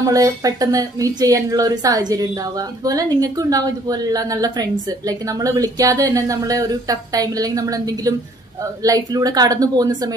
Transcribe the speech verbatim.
നമ്മള് പെട്ടെന്ന് മീറ്റ് ചെയ്യാനുള്ള ഒരു സാഹചര്യം ഉണ്ടാവുക. ഇതുപോലെ നിങ്ങൾക്കും ഉണ്ടാവും ഇതുപോലുള്ള നല്ല ഫ്രണ്ട്സ്. ലൈക്ക് നമ്മള് വിളിക്കാതെ തന്നെ നമ്മളെ ഒരു ടഫ് ടൈമിൽ അല്ലെങ്കിൽ നമ്മൾ എന്തെങ്കിലും ലൈഫിലൂടെ കടന്നു പോകുന്ന സമയത്ത്